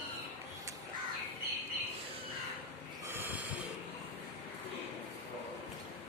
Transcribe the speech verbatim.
(no speech)